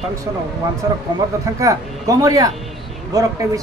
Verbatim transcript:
function वांसर कमर दथंका कमरिया गोरखटे